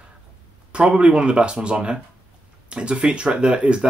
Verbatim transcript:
Probably one of the best ones on here. It's a featurette that is there